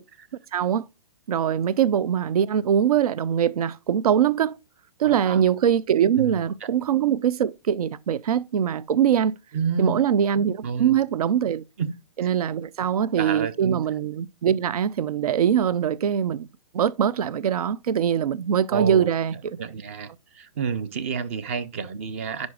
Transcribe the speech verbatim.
Lần sau á, rồi mấy cái vụ mà đi ăn uống với lại đồng nghiệp nè, cũng tốn lắm cơ. Tức là Wow! nhiều khi, kiểu, giống như Ừm, là, yeah. cũng không có một cái sự kiện gì đặc biệt hết, nhưng mà cũng đi ăn, thì Ừm, mỗi lần đi ăn thì nó cũng ừm. hết một đống tiền. Cho nên là về sau á, Trời thì ơi, khi mà ừm. mình ghi lại á, thì mình để ý hơn, rồi cái mình bớt bớt lại mấy cái đó, cái tự nhiên là mình mới có dư Ồ, ra, hiểu kiểu nhận nha. Ừm, chị em thì hay, kiểu, đi, a, ăn